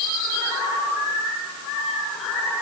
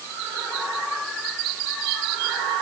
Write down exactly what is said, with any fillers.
(no speech)